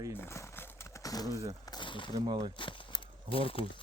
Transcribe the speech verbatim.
Друзі, отримали горку